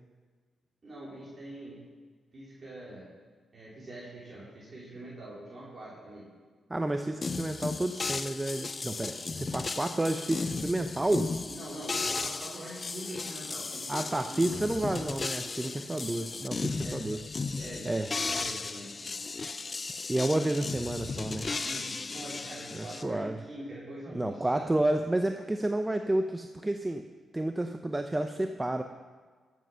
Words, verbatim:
Não, a gente tem física, é, fisiética que a gente chama, física experimental. Eu tinha uma quatro também. Ah, não, mas física experimental todos têm, mas é... Não, pera aí. Você faz quatro horas de física experimental? Não, não. Eu faço quatro horas de física experimental. Ah, tá. Física não vai, não, né? Física é só duas. Não, física é só duas. É. é. E é uma vez na semana só, né? É suave. Não, quatro horas. Mas é porque você não vai ter outros... Porque, assim, tem muitas faculdades que elas separam.